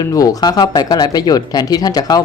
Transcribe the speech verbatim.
คุณบูเข้าเข้าไปก็ไร้ประโยชน์แทนที่ท่านจะเข้า